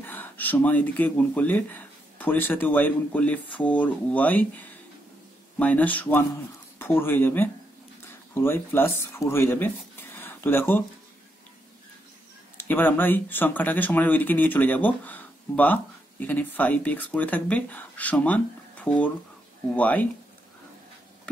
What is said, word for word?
সমান এদিকে গুণ করলে ফোর এর সাথে ওয়াই এর গুণ করলে four Y minus one four হয়ে যাবে, ফোর ওয়াই প্লাস ফোর হয়ে যাবে। তো দেখো এবার আমরা এই সংখ্যাটাকে সমানের ওইদিকে নিয়ে চলে যাব, বা এখানে ফাইভ এক্স পড়ে থাকবে সমান ফোর ওয়াই